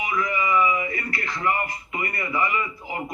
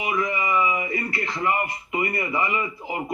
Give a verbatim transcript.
और इनके खिलाफ तौहीन अदालत और